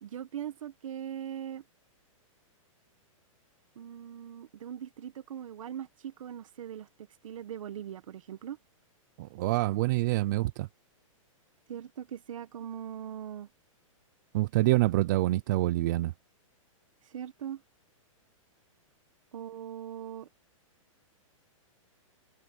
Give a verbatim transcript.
Yo pienso que mm, de un distrito como igual más chico, no sé, de los textiles de Bolivia, por ejemplo, Oh, ah, buena idea, me gusta. ¿cierto? Que sea como, Me gustaría una protagonista boliviana. ¿cierto? O